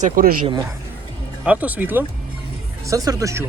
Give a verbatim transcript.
Це по режиму. Автосвітло, сенсор дощу.